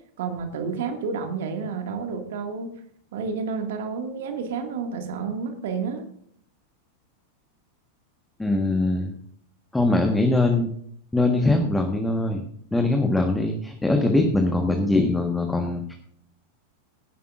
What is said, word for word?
Còn mà tự khám chủ động vậy là đâu có được đâu. Bởi vậy cho nên người ta đâu có dám đi khám đâu, tại sợ mất tiền á. Ừm, Không, mẹ nghĩ nên nên đi khám một lần đi Ngân ơi. Nên đi khám một lần đi, để ít cho biết mình còn bệnh gì, rồi, rồi còn